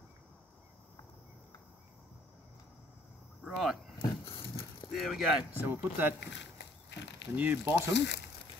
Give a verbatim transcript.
Right, there we go. So we'll put that, the new bottom